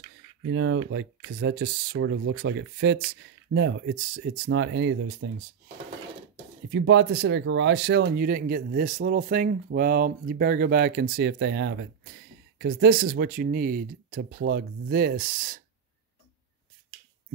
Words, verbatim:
you know, like, because that just sort of looks like it fits. No, it's it's not any of those things. If you bought this at a garage sale and you didn't get this little thing, well, you better go back and see if they have it. Because this is what you need to plug this